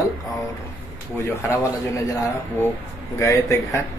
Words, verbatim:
और वो जो हरा वाला जो नजर आ रहा वो गए थे घर।